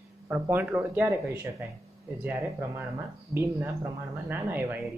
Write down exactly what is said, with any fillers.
પણ point load ક્યારે કહી શકાય કે જ્યારે પ્રમાણમાં બીમના પ્રમાણમાં નાના એવા એરિયા